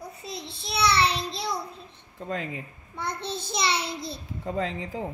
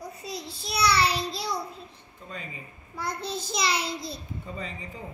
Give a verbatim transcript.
और फिर से आएंगे। कब आएंगे? बाकी से आएंगे। कब आएंगे तो?